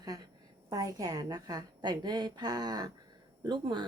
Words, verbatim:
ค่ะปลายแขนนะคะแต่งด้วยผ้าลูกไม้